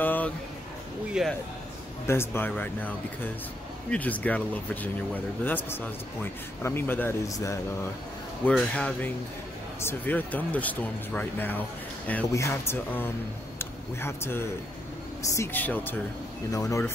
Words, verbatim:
Dog, we at Best Buy right now because you just gotta love Virginia weather, but that's besides the point. What I mean by that is that uh, we're having severe thunderstorms right now, and we have to um, we have to seek shelter, you know, in order